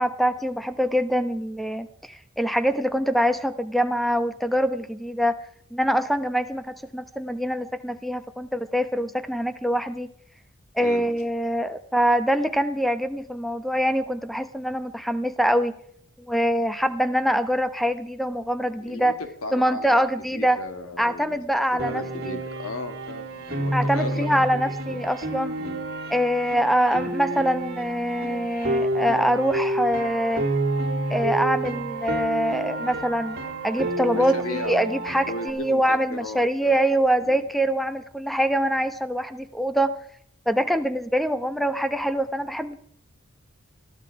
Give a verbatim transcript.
بتاعتي، وبحب جدا ال- الحاجات اللي كنت بعيشها في الجامعة والتجارب الجديدة. ان انا اصلا جامعتي ما كانتش في نفس المدينة اللي ساكنة فيها، فكنت بسافر وساكنة هناك لوحدي. امم. آه، فده اللي كان بيعجبني في الموضوع يعني، وكنت بحس ان انا متحمسة قوي وحابة ان انا اجرب حياة جديدة ومغامرة ان جديدة انت في تتعرف على منطقة ناس جديدة، جديدة اعتمد بقى على نفسي. حواليك، اه فعلا. اعتمد فيها وتهزر. على نفسي اصلا. آه، آه، مثلا آه، آه، اروح آه، آه، اعمل آه، مثلا اجيب طلباتي، مشاريع اجيب حاجتي واعمل بنوتك، اه. مشاريعي واذاكر واعمل كل حاجة وانا عايشة لوحدي في أوضة. فده كان بالنسبة لي مغامرة وحاجة حلوة، فانا بحب